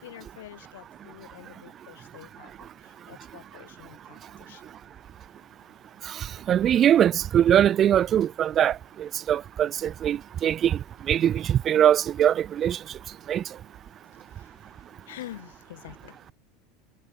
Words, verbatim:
Dinner fish, got the hundred eleven fish steak. That's one portion I can appreciate. And we humans could learn a thing or two from that instead of constantly taking. Maybe we should figure out symbiotic relationships with nature. Exactly.